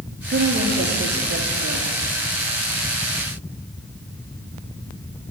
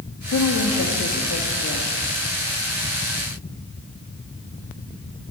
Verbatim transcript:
Sono